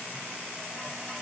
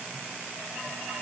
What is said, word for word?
(no speech)